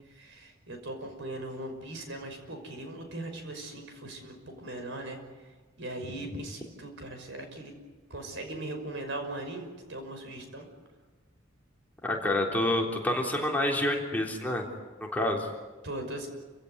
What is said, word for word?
Eu tô acompanhando One Piece, né? Mas, pô, queria uma alternativa assim que fosse um pouco menor, né? E aí, pensei, tu, cara, será que ele consegue me recomendar algum anime? Tu tem alguma sugestão? Ah, cara, tu, tu tá nos semanais de One Piece, né? No caso. Tô, tô assim.